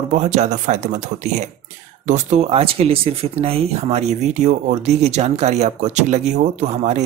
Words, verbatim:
और बहुत ज़्यादा फायदेमंद होती है। दोस्तों आज के लिए सिर्फ इतना ही। हमारी ये वीडियो और दी गई जानकारी आपको अच्छी लगी हो तो हमारे